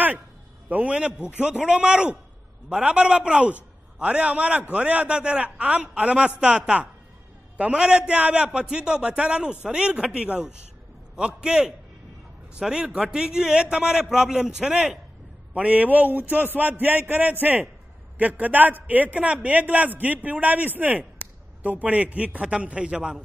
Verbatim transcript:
તો હું એને ભૂખ્યો થોડો મારું, બરાબર વપરાવું છું. અરે અમારા ઘરે હતા ત્યારે આમ અલમસ્તા હતા, તમારે ત્યાં આવ્યા પછી તો બચારાનું શરીર ઘટી ગયું છે. ઓકે, શરીર ઘટી ગયું એ તમારે પ્રોબ્લેમ છે ને, પણ એવો ઊંચો સ્વાધ્યાય કરે છે કે કદાચ એકના બે ગ્લાસ ઘી પીવડાવીશ ને તો પણ એ ઘી ખતમ થઈ જવાનું.